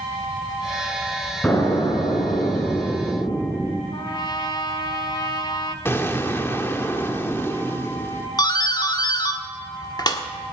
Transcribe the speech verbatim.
(no speech)